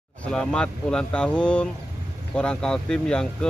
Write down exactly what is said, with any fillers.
Selamat ulang tahun Korang Kaltim yang ke